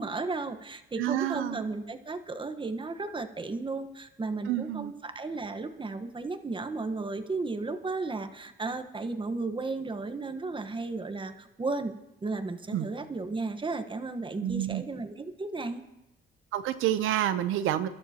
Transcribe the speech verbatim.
mở đâu, thì cũng không À. cần mình phải khóa cửa thì nó rất là tiện luôn. Mà mình cũng Ừm. hông phải là lúc nào cũng phải nhắc nhở mọi người, chứ nhiều lúc á là, ờ, tại vì mọi người quen rồi á nên rất là hay, gọi là, quên, nên là mình sẽ thử Ừm. áp dụng nha. Rất là cảm ơn bạn chia sẻ cho Ừm. mình mấy cái tip này. Hông có chi nha, mình hy vọng là